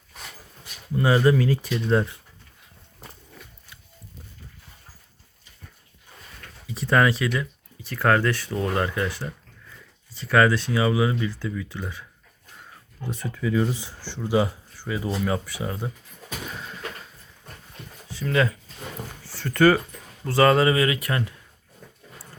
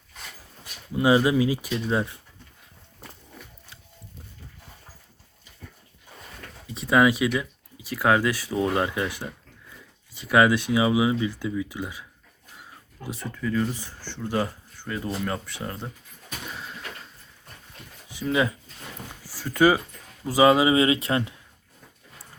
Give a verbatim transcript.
Bunlar da minik kediler. İki tane kedi, iki kardeş doğurdu arkadaşlar. İki kardeşin yavrularını birlikte büyüttüler. Burada süt veriyoruz. Şurada, şuraya doğum yapmışlardı. Şimdi sütü buzağlara verirken